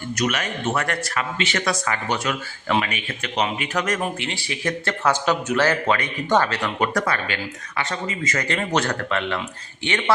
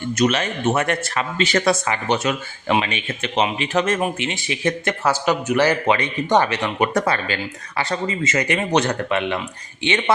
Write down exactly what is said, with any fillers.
জুলাই দু হাজার ছাব্বিশে তার ষাট বছর মানে এক্ষেত্রে কমপ্লিট হবে এবং তিনি সেক্ষেত্রে ফার্স্ট অফ জুলাইয়ের পরেই কিন্তু আবেদন করতে পারবেন। আশা করি বিষয়টি আমি বোঝাতে পারলাম। এর